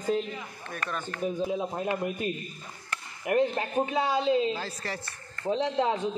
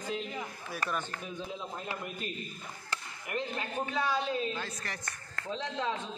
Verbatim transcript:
Single झालेला पाहायला मिळतील. यावेळेस बॅकफुटला आले. Nice catch. गोलंदाज